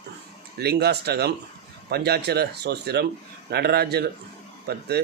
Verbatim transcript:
லிங்காஷ்டகம், பஞ்சாட்சர சோஸ்திரம், நடராஜர் பத்து,